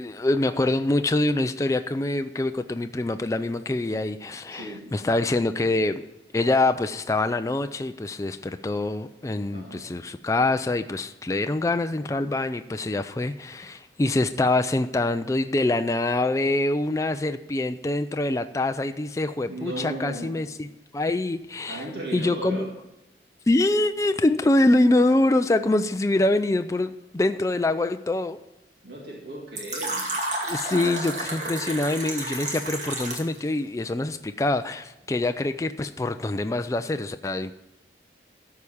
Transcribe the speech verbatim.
Eh, Me acuerdo mucho de una historia que me, que me contó mi prima, pues la misma que vivía ahí. Sí, Me estaba diciendo que ella pues estaba en la noche y pues se despertó en, pues, en su casa y pues le dieron ganas de entrar al baño y pues ella fue y se estaba sentando y de la nada ve una serpiente dentro de la taza y dice, juepucha, casi me no, siento ahí. adentro del Y yo como, inodoro. sí, dentro del inodoro, o sea, como si se hubiera venido por dentro del agua y todo. No te puedo creer. Sí, yo quedé impresionado y, me- y yo le decía, pero ¿por dónde se metió? Y, y eso nos explicaba, que ella cree que pues por dónde más va a ser, o sea,